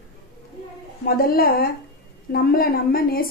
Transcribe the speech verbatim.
முதல்ல நம்மளை நம்ம நேசி